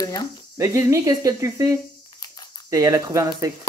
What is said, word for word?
Rien. Mais Gizmi, qu'est-ce que tu fais? Elle a trouvé un insecte.